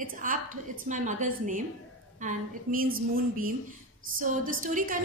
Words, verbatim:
It's apt, it's my mother's name and it means moonbeam. So the story kind of